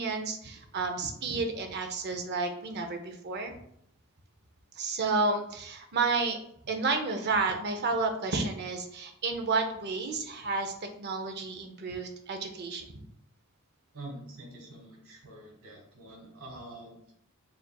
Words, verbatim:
convenience, um, speed, and access like we never before. So, my in line with that, my follow up question is: in what ways has technology improved education? Um, thank you so much for that one. Um,